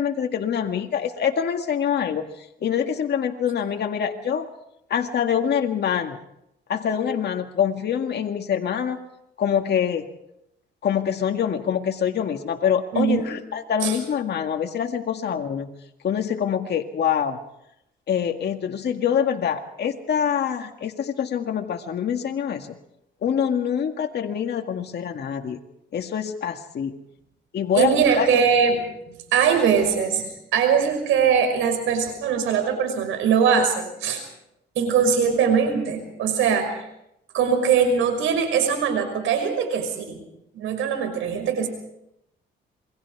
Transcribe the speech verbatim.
de que de una amiga, es- esto me enseñó algo, y no de que simplemente de una amiga, mira, yo hasta de un hermano, hasta de un hermano, confío en, en mis hermanos como que, como que son yo, mi- como que soy yo misma, pero hoy en día, Ujú. hasta los mismos hermanos, a veces le hacen cosas a uno, que uno dice como que, wow, eh, esto, entonces yo de verdad, esta, esta situación que me pasó, a mí me enseñó eso, uno nunca termina de conocer a nadie, eso es así, y voy Y a mira buscar. que hay veces, hay veces que las personas o la otra persona lo hacen inconscientemente. O sea, como que no tiene esa maldad, porque hay gente que sí, no hay que hablar mentira, hay gente que sí,